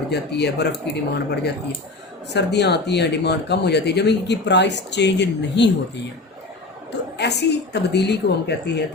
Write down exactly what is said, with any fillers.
जाती है, बर्फ़ की डिमांड बढ़ जाती है, सर्दियाँ आती हैं डिमांड कम हो जाती है, ज़मीन की प्राइस चेंज नहीं होती है। तो ऐसी तब्दीली को हम कहते हैं